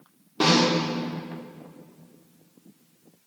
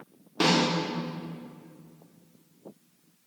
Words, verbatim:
(no speech)